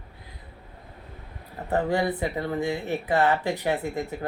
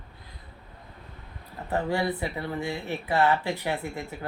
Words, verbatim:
आता वेल सेटल म्हणजे एक अपेक्षा असते त्याच्याकडे